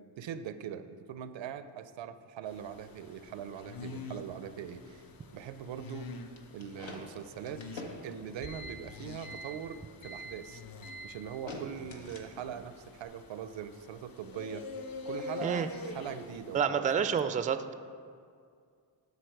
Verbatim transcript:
تشدك كده طول ما انت قاعد عايز تعرف الحلقه اللي بعدها فيها ايه، الحلقه اللي بعدها فيها ايه، الحلقه اللي بعدها فيها ايه. بحب برضو المسلسلات اللي دايما بيبقى فيها تطور في الاحداث، مش اللي هو كل حلقه نفس الحاجه وخلاص زي المسلسلات الطبيه، كل حلقه امم حلقه جديده لا ما وخلاص. تقللش من المسلسلات.